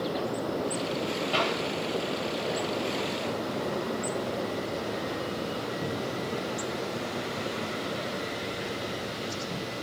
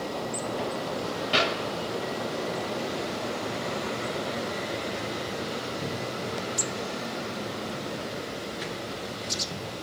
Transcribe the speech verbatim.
(no speech)